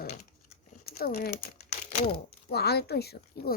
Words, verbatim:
뜯어버려야겠다. 오, 와, 안에 또 있어. 이건